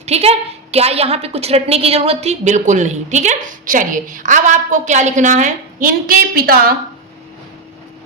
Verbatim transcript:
ठीक है, क्या यहाँ पे कुछ रटने की जरूरत थी? बिल्कुल नहीं। ठीक है, चलिए अब आपको क्या लिखना है, इनके पिता